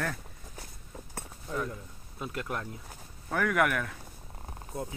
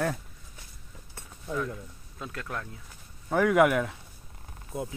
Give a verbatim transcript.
É. Aí, galera. Tanto que é clarinha. Aí, galera. Copo.